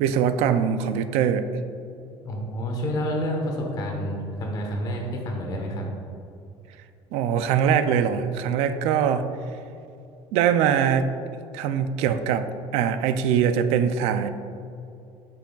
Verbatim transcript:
วิศวกรรมคอมพิวเตอร์อ๋อช่วยเล่าเรื่องประสบการณ์ทำงานครั้งแรกให้ฟังหน่อยได้ไหมครับอ๋อครั้งแรกเลยเหรอครั้งแรกก็ได้มาทำเกี่ยวกับอ่าไอทีเราจะเป็นสาย